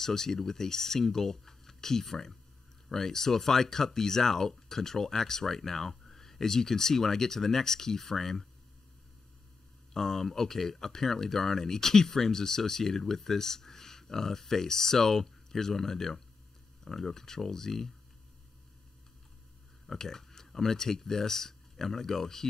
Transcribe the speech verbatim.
associated with a single keyframe, right? So if I cut these out, Control X right now, as you can see, when I get to the next keyframe, um, okay, apparently there aren't any keyframes associated with this uh, face. So here's what I'm going to do. I'm going to go Control Z. Okay, I'm going to take this, and I'm going to go here.